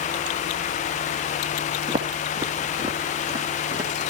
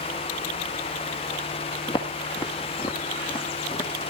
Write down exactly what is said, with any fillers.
(no speech)